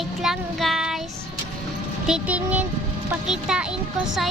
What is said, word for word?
Wait lang guys. Titingin, pakitain ko sa